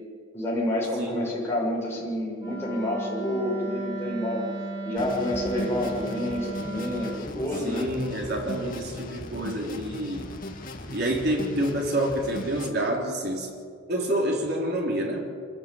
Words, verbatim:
os animais, quando começam a ficar muito assim, muito animal solto, né? Muito animal, já começa a levar uma doença também. Sim, exatamente esse tipo de coisa. E, e aí tem, tem um pessoal, quer dizer, tem os gados, assim, eu, sou, eu estudo agronomia, né?